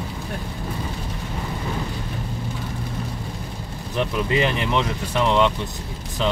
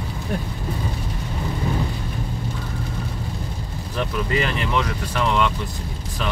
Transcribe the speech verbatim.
Za probijanje možete samo ovako